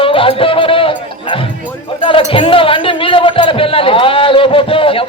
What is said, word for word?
అంటే కింద వండి మీద కొట్టాలి పిల్లలు లేకపోతే